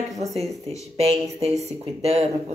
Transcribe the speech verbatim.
que você esteja bem, esteja se cuidando,